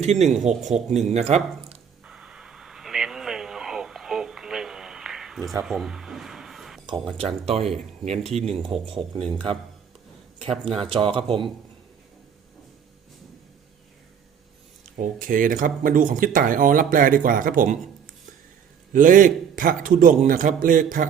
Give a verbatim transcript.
ที่หนึ่งหกหกหนึ่งนะครับเน้นหนึ่งหกหกหนึ่งนี่ครับผมของอาจารย์ต้อยเน้นที่หนึ่งหกหกหนึ่งครับแคปหน้าจอครับผมโอเคนะครับมาดูของพี่ต่ายเอารับแปลดีกว่าครับผมเลขพระธุดงค์นะครับเลขพระ